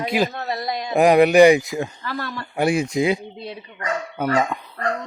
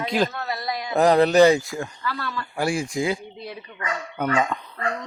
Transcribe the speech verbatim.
கீழே வெள்ளையாயிடுச்சு, அழுகிச்சு. ஆமாம்.